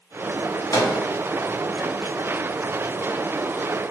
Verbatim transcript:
(no speech)